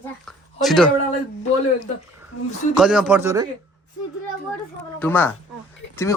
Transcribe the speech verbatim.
छिटो कतिमा पढ्छौ रे टुमा तिमी